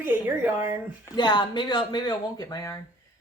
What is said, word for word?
Get your yarn. Yeah, maybe I'll, maybe I won't get my yarn.